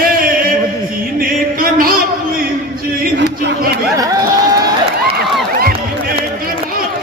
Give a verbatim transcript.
सीने का नाप इंच इंच बढ़